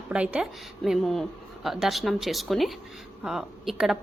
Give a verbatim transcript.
ఇప్పుడైతే మేము దర్శనం చేసుకుని ఇక్కడ